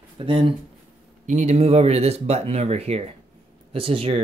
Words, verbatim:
But then you need to move over to this button over here. This is your